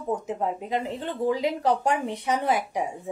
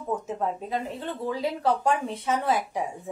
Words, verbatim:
পড়তে পারবে, কারণ এগুলো গোল্ডেন কপার মেশানো একটা